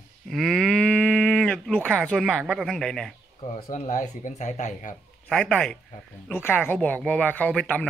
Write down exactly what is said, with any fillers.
อืมลูกค้าส่วนมากมาจากทางไหนเนี่ยก็ส่วนหลายสิเป็นสายไต่ครับสายไต่ครับลูกค้าเขาบอกบอกว่าเขาไปตำ